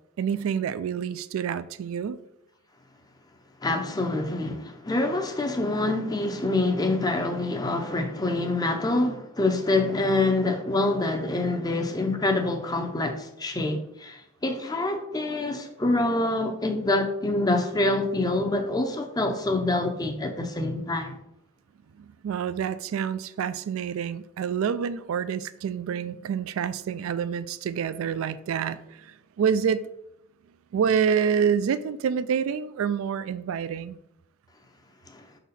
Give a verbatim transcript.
Anything that really stood out to you? Absolutely. There was this one piece made entirely of reclaimed metal, twisted and welded in this incredible complex shape. It had this raw indu- industrial feel, but also felt so delicate at the same time. Wow, that sounds fascinating. I love when artists can bring contrasting elements together like that. Was it was it intimidating or more inviting?